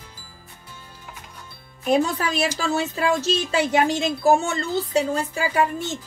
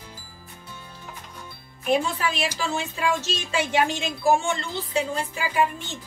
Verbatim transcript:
Hemos abierto nuestra ollita y ya miren cómo luce nuestra carnita.